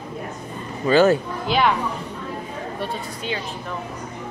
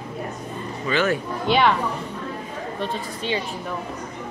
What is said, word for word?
Really? Yeah. Those are just sea urchin though.